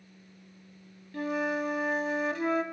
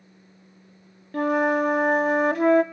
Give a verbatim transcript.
(no speech)